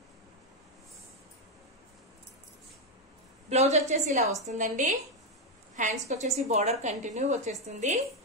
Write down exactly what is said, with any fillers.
Blouse వచ్చేసి ఇలా వస్తుందండి. హ్యాండ్స్ కి వచ్చేసి బార్డర్ కంటిన్యూ వచ్చేస్తుంది.